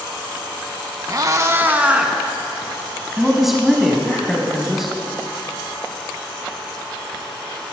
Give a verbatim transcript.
Come on this way, Princess.